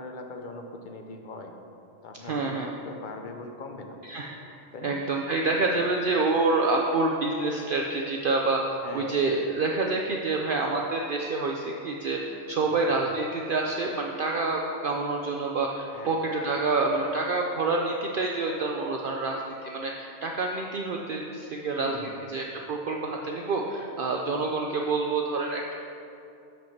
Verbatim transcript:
এলাকার জনপ্রতিনিধি হয় তার সাথে হুম, হুম। তো বাড়বে বই কমবে না। তাই না? একদম ভাই দেখা যাবে যে ওর আব্বুর বিজনেস স্ট্র্যাটেজিটা বা ওই হ্যাঁ, যে দেখা যায় কি যে ভাই আমাদের দেশে হইছে কি যে সবাই হ্যাঁ, রাজনীতিতে আসে মানে টাকা কামানোর জন্য বা হ্যাঁ, পকেটে টাকা মানে টাকা ভরার নীতিটাই যে তার মূল ধরেন রাজনীতি মানে টাকার নীতি হইতেছে গিয়ে হুম, রাজনীতি যে একটা প্রকল্প হাতে নিব আহ জনগণকে বলবো ধরেন একটা